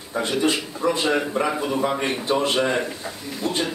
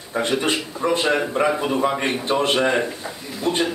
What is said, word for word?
Także też proszę brać pod uwagę i to, że budżet